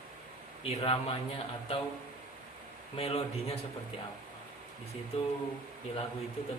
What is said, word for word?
iramanya atau melodinya seperti apa. Di situ di lagu itu